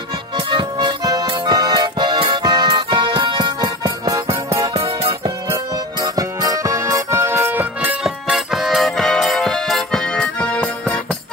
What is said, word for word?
(no speech)